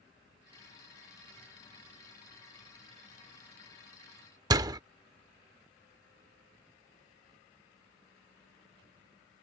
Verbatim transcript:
(no speech)